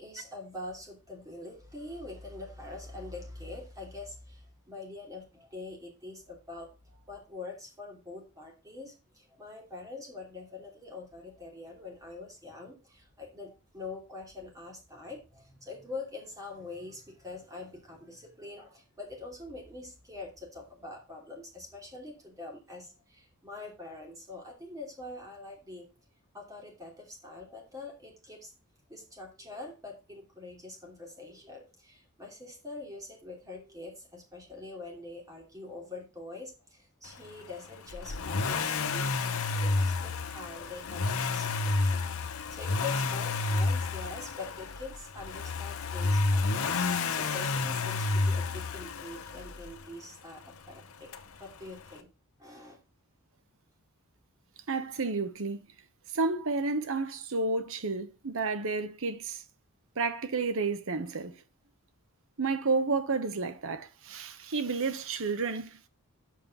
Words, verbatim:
is about suitability within the parents and the kid. I guess by the end of the day, it is about what works for both parties. My parents were definitely authoritarian when I was young, like the no question asked type. So it worked in some ways because I become disciplined, but it also made me scared to talk about problems, especially to them as my parents. So I think that's why I like the authoritative style better. It keeps the structure but encourages conversation. My sister uses it with her kids, especially when they argue over toys. She doesn't just punish them, she explains how they can participate. So it takes more time, yes, but the kids understand things better. So basically seems to be a big improvement in this style of parenting. What do you think? Absolutely. Some parents are so chill that their kids practically raise themselves. My coworker is like that. He believes children